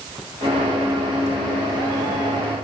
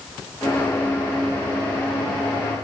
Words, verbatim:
(no speech)